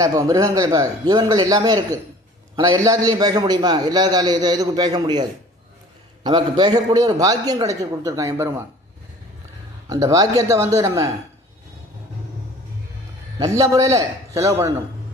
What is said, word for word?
இப்போ மிருகங்கள் இப்போ ஜீவன்கள் எல்லாமே இருக்குது. ஆனால் எல்லாத்துலேயும் பேச முடியுமா? எல்லாத்தாலையும் இது எதுக்கும் பேச முடியாது. நமக்கு பேசக்கூடிய ஒரு பாக்கியம் கிடைச்சி கொடுத்துருக்கான் எம்பெருமான். அந்த பாக்கியத்தை வந்து நம்ம நல்ல முறையில் செலவு பண்ணணும்.